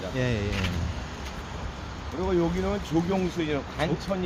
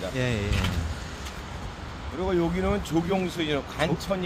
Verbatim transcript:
예, 예. 그리고 여기는 조경수이요 간천이